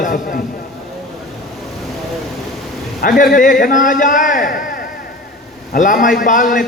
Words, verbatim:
सकती। अगर देखना जाए, अल्लामा इकबाल ने